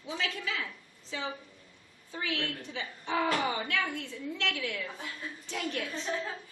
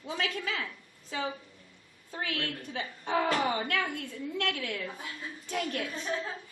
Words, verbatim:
We'll make him mad. So, three to the... Oh, now he's negative. Dang it.